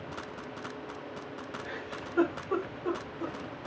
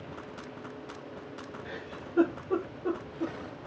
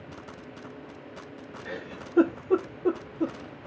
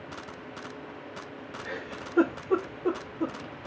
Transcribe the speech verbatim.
(no speech)